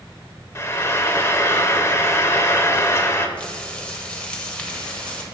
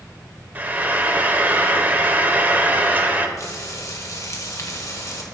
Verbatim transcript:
(no speech)